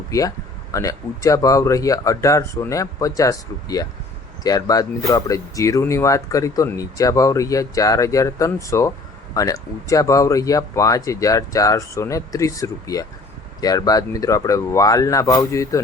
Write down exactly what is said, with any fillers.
રૂપિયા અને ઊંચા ભાવ રહ્યા અઢારસો ને પચાસ રૂપિયા। ત્યારબાદ મિત્રો આપણે જીરુની વાત કરીએ તો નીચા ભાવ રહ્યા ચાર હજાર ત્રણસો અને ઊંચા ભાવ રહ્યા પાંચ હજાર ચારસો ને ત્રીસ રૂપિયા। ત્યારબાદ મિત્રો આપણે વાલના ભાવ જોઈએ તો